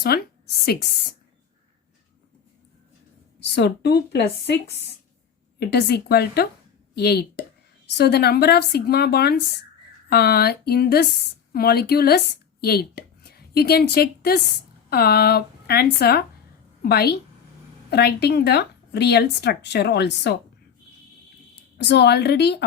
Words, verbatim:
one six. So two plus six, it is equal to eight. So the number of sigma bonds uh, in this molecule is eight. You can check this uh, answer by writing the real structure also. So already